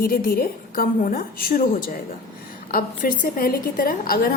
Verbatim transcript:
धीरे धीरे कम होना शुरू हो जाएगा। अब फिर से पहले की तरह अगर